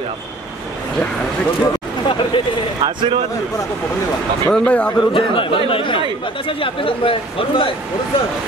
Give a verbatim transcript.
आशीर्वाद भाई आप रुक जाए।